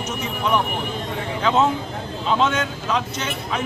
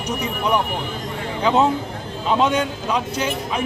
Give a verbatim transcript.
জ্যোতির ফলাফল এবং আমাদের রাজ্যে